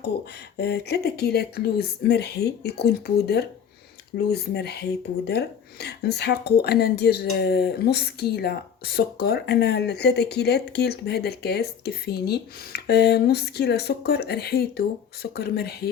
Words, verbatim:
ثلاثة كيلات لوز مرحي يكون بودر، لوز مرحي بودر. نسحقوا انا ندير نص كيلة سكر، انا ثلاثة كيلات كيلت بهذا الكاس تكفيني. نص كيلة سكر رحيته سكر مرحي.